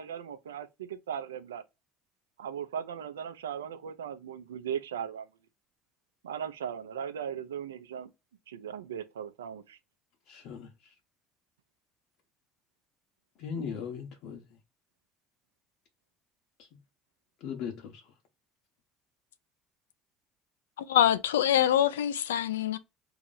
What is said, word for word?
غیر مافیا اصلی که سرقبله است. ابوالفضل به نظرم شهروند، خودت هم از روز یک شهروند بودی، منم شهروند. رای بده علیرضا، اون یکیشم چیزی هم بهتره. تموم شد. شانش بیاین دیگه این تو بازی بذار بهتاب صحبت. آه تو ارور نیستن اینا.